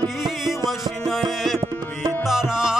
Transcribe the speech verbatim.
की वशने बीतरा